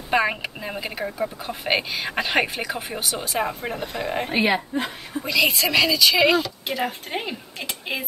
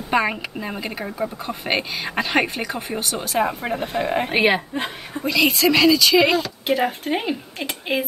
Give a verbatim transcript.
bank, and then we're going to go grab a coffee, and hopefully coffee will sort us out for another photo. Yeah. We need some energy. Good afternoon. It is